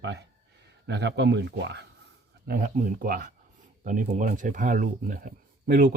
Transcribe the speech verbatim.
ไปนะครับก็หมื่นกว่านะครับหมื่นกว่าตอนนี้ผมกำลังใช้ผ้าลูบนะครับไม่รู้